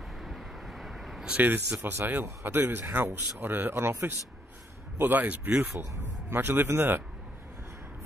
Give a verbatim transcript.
See, this is for sale. I don't know if it's a house or a, an office, but that is beautiful. Imagine living there.